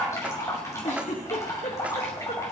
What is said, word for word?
(no speech)